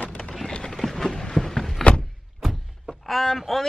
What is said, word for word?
Um, only